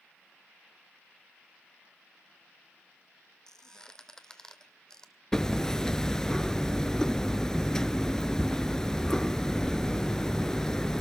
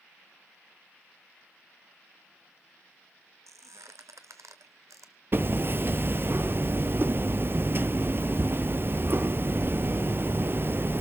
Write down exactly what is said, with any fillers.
(no speech)